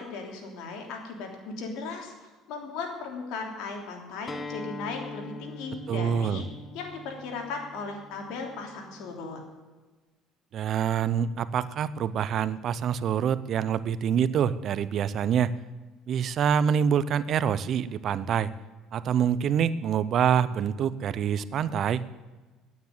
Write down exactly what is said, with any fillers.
dari sungai akibat hujan deras membuat permukaan air pantai jadi naik lebih tinggi dari Betul. yang diperkirakan oleh tabel pasang surut. Dan apakah perubahan pasang surut yang lebih tinggi tuh dari biasanya bisa menimbulkan erosi di pantai atau mungkin nih mengubah bentuk garis pantai?